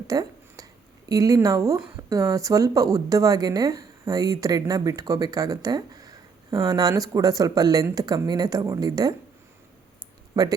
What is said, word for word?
ಮತ್ತು ಇಲ್ಲಿ ನಾವು ಸ್ವಲ್ಪ ಉದ್ದವಾಗಿಯೇ ಈ ಥ್ರೆಡ್ನ ಬಿಟ್ಕೋಬೇಕಾಗುತ್ತೆ. ನಾನು ಕೂಡ ಸ್ವಲ್ಪ ಲೆಂತ್ ಕಮ್ಮಿನೇ ತಗೊಂಡಿದ್ದೆ. ಬಟ್